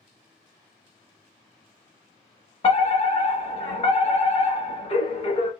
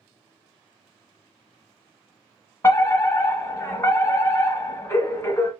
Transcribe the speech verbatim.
(no speech)